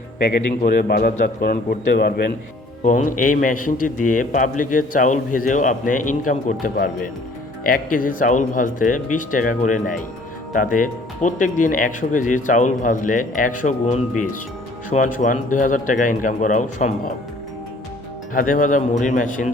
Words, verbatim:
Packeting করে বাজারজাতকরণ করতে পারবেন এবং এই মেশিনটি দিয়ে পাবলিকের চাউল ভেজেও আপনি ইনকাম করতে পারবেন। এক কেজি চাউল ভাজতে বিশ টাকা করে নেয়। তাতে প্রত্যেক দিন একশো কেজি চাউল ভাজলে একশো গুণ বিশ সমান সমান দুই হাজার টাকা ইনকাম করাও সম্ভব। হাতে ভাজা মুড়ির মেশিন